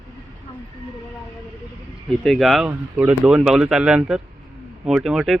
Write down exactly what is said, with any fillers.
इथे गाव थोडं दोन पावलं चालल्यानंतर मोठे मोठे